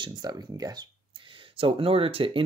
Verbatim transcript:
that we can get. So in order to